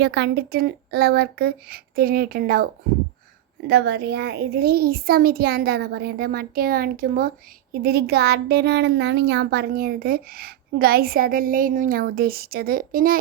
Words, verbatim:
Video കണ്ടിട്ടുള്ളവർക്ക് തിരിഞ്ഞിട്ടുണ്ടാവും. എന്താ പറയുക, ഇതിൽ ഈ സമയത്ത് ഞാൻ എന്താണ് പറയുന്നത്, മറ്റേ കാണിക്കുമ്പോൾ ഇതിൽ ഗാർഡനാണെന്നാണ് ഞാൻ പറഞ്ഞത് ഗൈസ്. അതല്ലായിരുന്നു ഞാൻ ഉദ്ദേശിച്ചത്. പിന്നെ